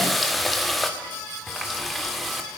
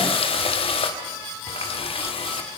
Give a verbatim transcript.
(no speech)